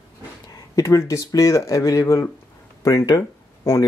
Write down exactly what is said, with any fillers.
It will display the available printer on